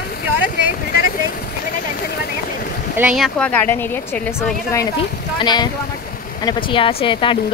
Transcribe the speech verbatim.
એટલે અહીંયા આખો આ ગાર્ડન એરિયા જ છે, એટલે સો કાંઈ નથી. અને અને પછી આ છે ત્યાં ડુંગર